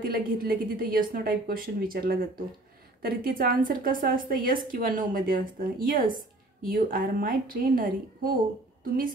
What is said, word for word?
तिला घेतलं की तिथे यस नो टाईप क्वेश्चन विचारला जातो. तर तिचा आन्सर कसा असतं, यस किंवा नो मध्ये असतं. Yes you R my trainer. हो तुम्ही